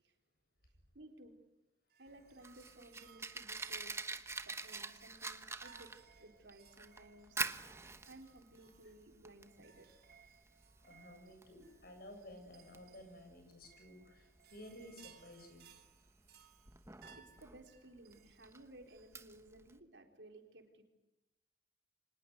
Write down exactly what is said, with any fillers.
Me too. I like trying to find new dishes. Uh, sometimes I get it right, sometimes I'm completely blindsided. Uh, me too. I love when an author manages to really surprise you. It's the best feeling. Have you read anything recently that really kept you